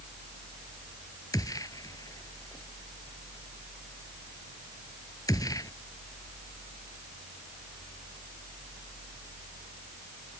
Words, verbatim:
(no speech)